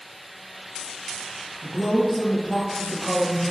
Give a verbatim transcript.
The globes on the tops of the columns